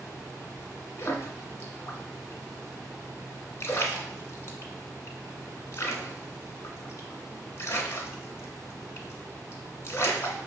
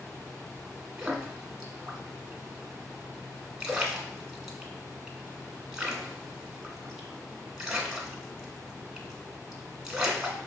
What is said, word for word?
(no speech)